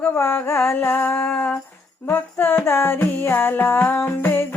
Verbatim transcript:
वाघाला भक्त दारी आला आंबे